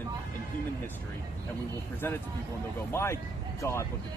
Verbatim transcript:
in human history, and we will present it to people and they'll go, my God, look at